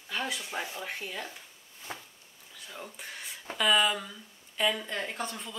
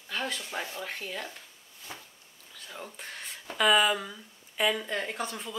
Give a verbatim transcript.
huisstofmijtallergie heb. Zo. Um, en uh, ik had hem bijvoorbeeld